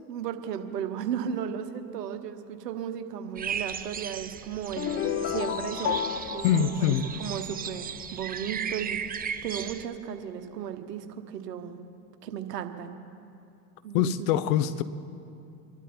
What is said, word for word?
Porque, pues bueno, no lo sé todo, yo escucho música muy aleatoria, es como el siempre es como súper bonito y tengo muchas canciones como el disco que yo, que me encantan. Justo, justo.